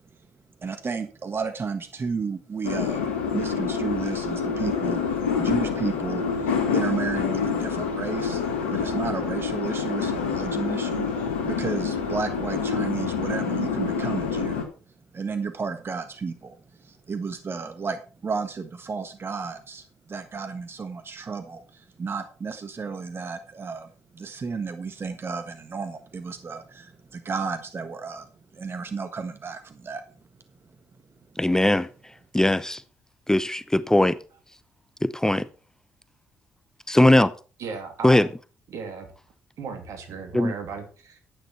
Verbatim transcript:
And I think a lot of times too, we uh, misconstrue this as the people, the Jewish people, intermarrying with a different race, but it's not a racial issue, it's a religion issue. Because black, white, Chinese, whatever, you can become a Jew, and then you're part of God's people. It was the, like Ron said, the false gods that got him in so much trouble, not necessarily that uh, the sin that we think of in a normal, it was the, the gods that were up, and there was no coming back from that. Amen. Yes. Good, good point. Good point. Someone else. Yeah. Go I, ahead. Yeah. Good morning, Pastor Greg. Good morning, everybody.